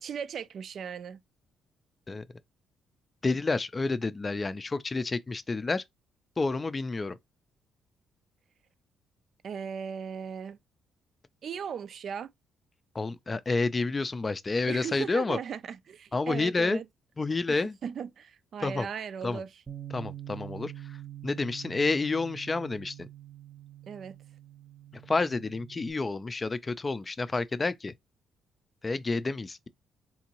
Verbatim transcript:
Çile çekmiş yani. Ee, dediler, öyle dediler yani. Çok çile çekmiş dediler. Doğru mu bilmiyorum. Ee, iyi olmuş ya. Ol, e e diyebiliyorsun başta. E öyle sayılıyor mu? Ama bu Evet, hile. evet. Bu hile. Hayır, Tamam. hayır, Tamam. olur. Tamam. Tamam olur. Ne demiştin? E iyi olmuş ya mı demiştin? Evet. Farz edelim ki iyi olmuş ya da kötü olmuş. Ne fark eder ki? Veya G'de miyiz?